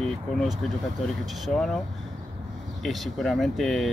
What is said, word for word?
Conosco i giocatori che ci sono e sicuramente